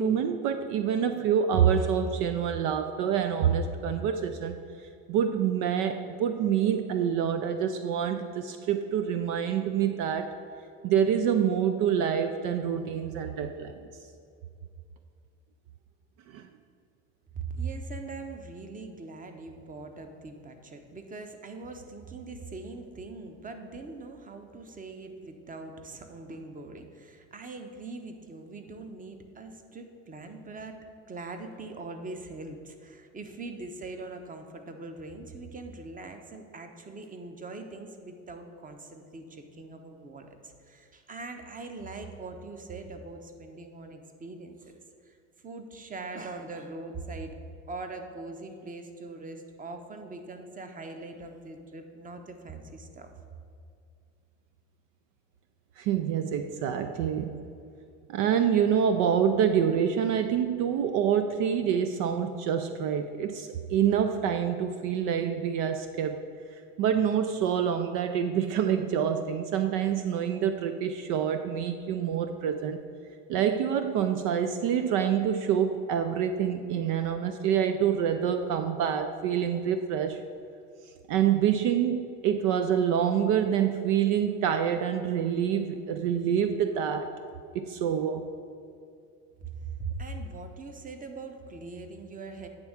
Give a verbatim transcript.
human, but even a few hours of genuine laughter and honest conversation would ma- would mean a lot. I just want this trip to remind me that there is a more to life than routines and deadlines. Yes, and I'm really glad you brought up the budget because I was thinking the same thing but didn't know how to say it without sounding boring. I agree with you. We don't need a strict plan, but clarity always helps. If we decide on a comfortable range, we can relax and actually enjoy things without constantly checking our wallets. And I like what you said about spending on experiences. Food shared on the roadside or a cozy place to rest often becomes a highlight of the trip, not the fancy stuff. Yes, exactly. And you know about the duration, I think two or three days sound just right. It's enough time to feel like we are skipped, but not so long that it become exhausting. Sometimes knowing the trip is short make you more present, like you are concisely trying to show everything in. And honestly, I do rather come back feeling refreshed and wishing it was a longer than feeling tired and relieved relieved that it's over. And what you said about clearing your head